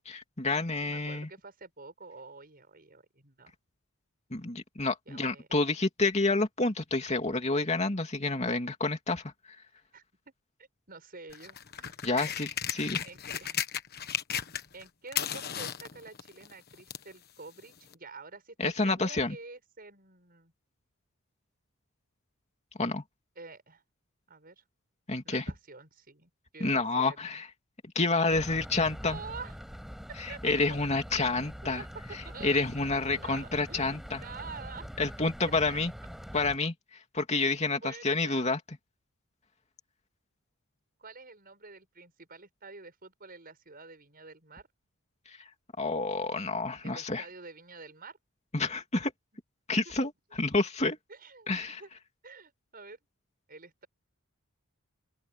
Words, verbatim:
Me acuerdo Gané. que fue hace poco. Oye, oye, oye, no. Y- No, Ya yo no- me... tú dijiste que llevan los puntos, estoy seguro que voy ganando, así que no me vengas con estafa. No sé yo. Ya, sí, sigue. ¿En qué, en qué deporte destaca la chilena Cristel Kobrich? Ya, ahora sí estoy Esa segura natación, que es en... ¿o no? eh, a ver, ¿En qué? natación, sí. Yo iba a No, decir... ¿qué ibas a decir, chanta? Eres una chanta. Eres una recontra chanta. Nada. El punto para mí, para mí, porque yo dije ¿Cuál natación y es, dudaste. cuál es el nombre del principal estadio de fútbol en la ciudad de Viña del Mar? Oh, no, no ¿El sé. estadio de Viña del Mar? Quizá, no sé. A ver, el estadio